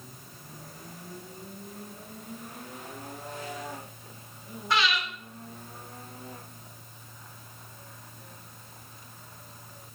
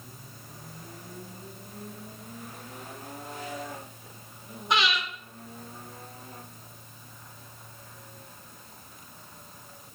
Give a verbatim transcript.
(no speech)